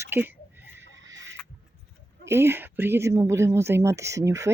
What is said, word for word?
І приїдемо, будемо займатися німфеєю.